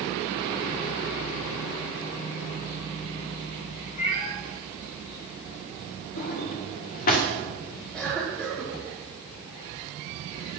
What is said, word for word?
(no speech)